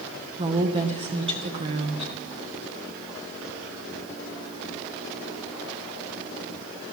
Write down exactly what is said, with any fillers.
Roland bent his knee to the ground.